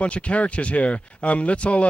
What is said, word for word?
bunch of characters here. Um, let's all uh,